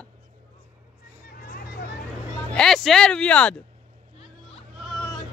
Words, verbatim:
É sério, viado.